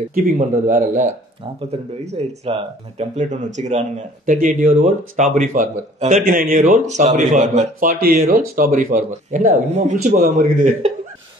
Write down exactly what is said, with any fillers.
Keeping பண்ணுறது வேற இல்லை. நாற்பத்தி ரெண்டு வயசு ஆயிடுச்சா, டெம்ப்ளேட் ஒன்று வச்சுக்கிறானுங்க. Thirty eight year old strawberry farmer, thirty nine year old strawberry farmer, forty year old strawberry farmer. என்ன இன்னும் புடிச்சு போகாம இருக்குது?